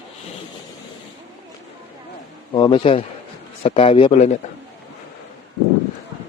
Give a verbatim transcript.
อ๋อไม่ใช่สกายเวฟอะไรเนี่ย